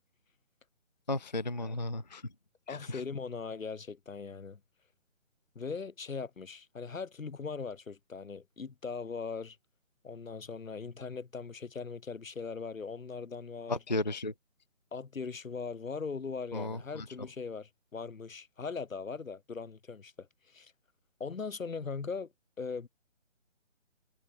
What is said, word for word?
Aferin ona. Aferin ona gerçekten yani. Ve şey yapmış. Hani her türlü kumar var çocukta. Hani iddia var. Ondan sonra internetten bu şeker meker bir şeyler var ya onlardan var. At yarışı. At yarışı var. Var oğlu var yani. Oh Her türlü maşallah. şey var. Varmış. Hala daha var da. Dur anlatıyorum işte. Ondan sonra kanka e,